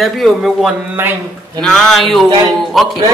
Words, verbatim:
Maybe you may want nine. Nah, you okay.